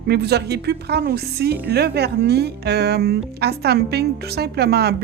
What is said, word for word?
Mais vous auriez pu prendre aussi le vernis euh, à stamping tout simplement blanc.